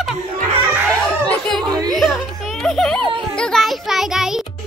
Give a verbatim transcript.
तो guys bye guys.